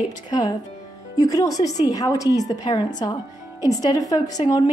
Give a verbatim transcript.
shaped curve. You can also see how at ease the parents are. Instead of focusing on me,